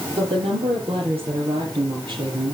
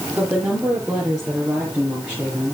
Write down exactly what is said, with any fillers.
But the number of letters that arrived in Longshaven